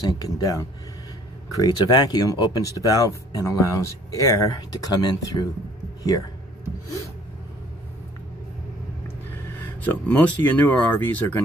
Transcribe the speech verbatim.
sinking down. Creates a vacuum, opens the valve, and allows air to come in through here. So most of your newer R Vs are going to